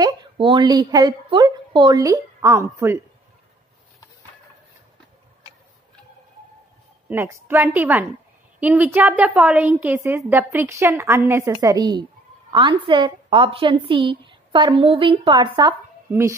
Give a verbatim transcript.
only helpful, wholly harmful. Next, twenty-one. In which of the following cases the friction unnecessary? Answer option C, for moving parts of machine.